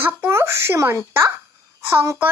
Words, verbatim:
মহাপুৰুষ শ্ৰীমন্ত শংকৰ